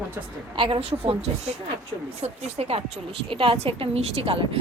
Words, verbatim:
এগারোশো পঞ্চাশ ছত্রিশ থেকে আটচল্লিশ এটা আছে একটা মিষ্টি কালার।